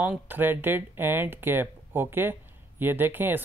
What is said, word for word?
Long threaded and cap. Okay, ये देखें